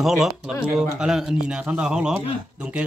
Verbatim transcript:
hao lắm là bùa à là anh nhìn là thằng ta hao lắm đồng cái